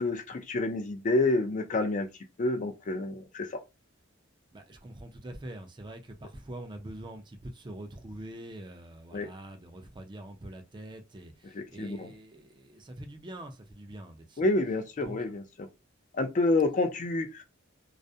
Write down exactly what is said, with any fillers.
peu structurer mes idées, me calmer un petit peu, donc heu, c'est ça. Bah, je comprends tout à fait, hein. C'est vrai que parfois on a besoin un petit peu de se retrouver, heu, Oui, voilà, de refroidir un peu la tête et effectivement. et ça fait du bien, ça fait du bien d'être Oui, seul. oui, bien sûr, oui, Donc bien sûr. Un peu quand tu